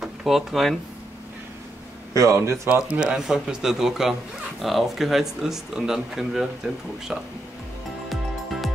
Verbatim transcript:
Board rein. Ja, und jetzt warten wir einfach, bis der Drucker äh, aufgeheizt ist und dann können wir den Druck starten.